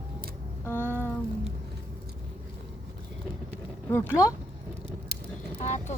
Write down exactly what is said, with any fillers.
રોટલો? હા તો